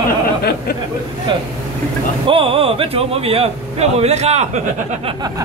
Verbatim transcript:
哦哦，别做冇味啊，因為冇味得加。